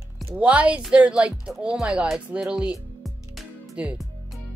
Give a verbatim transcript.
Why is there like, oh my god, it's literally, dude.